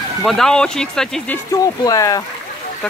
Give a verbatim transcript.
Вода очень, кстати, здесь теплая.